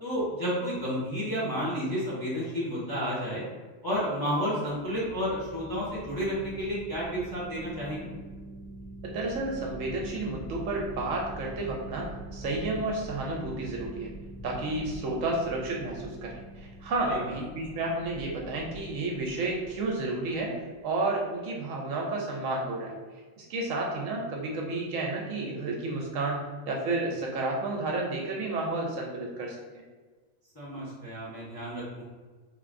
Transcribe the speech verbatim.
तो जब कोई गंभीर या मान लीजिए संवेदनशील मुद्दा आ जाए और माहौल संतुलित और श्रोताओं से जुड़े रखने के लिए क्या टिप्स आप देना चाहेंगे? दरअसल संवेदनशील मुद्दों पर बात करते वक्त ना संयम और सहानुभूति जरूरी है, ताकि श्रोता सुरक्षित महसूस करें। हाँ, ठीक है। बीच बीच में आप उन्हें ये बताएं कि ये विषय क्यों जरूरी है और उनकी भावनाओं का सम्मान हो रहा है। इसके साथ ही ना कभी कभी क्या है ना कि हल्की मुस्कान या फिर सकारात्मक उदाहरण देकर भी माहौल संतुलित कर सकते हैं। समझ गया, मैं ध्यान रखूंगा।